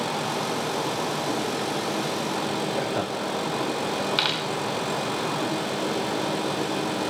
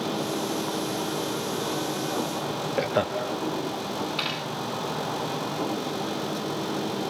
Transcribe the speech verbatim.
(no speech)